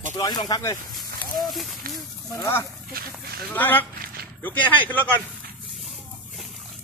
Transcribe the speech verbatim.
มาไปรอที่โรงพักเลยโรงพักเดี๋ยวแก้ให้ขึ้นรถก่อน